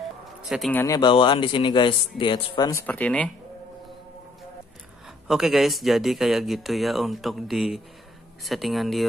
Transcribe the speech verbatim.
Settingannya bawaan di sini guys, di advance seperti ini. Oke guys, jadi kayak gitu ya untuk di settingan di